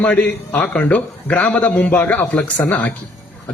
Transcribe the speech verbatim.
ಮಾಡಿ ಹಾಕೊಂಡು ಗ್ರಾಮದ ಮುಂಭಾಗ ಆ ಫ್ಲೆಕ್ಸ್ ಅನ್ನ ಹಾಕಿ.